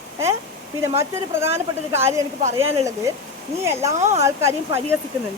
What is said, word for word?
ഏഹ് പിന്നെ മറ്റൊരു പ്രധാനപ്പെട്ട ഒരു കാര്യം എനിക്ക് പറയാനുള്ളത്, നീ എല്ലാ ആൾക്കാരെയും പരിഹസിക്കുന്നുണ്ട്.